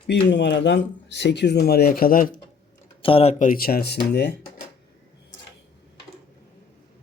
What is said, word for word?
bir numaradan sekiz numaraya kadar tarak var içerisinde.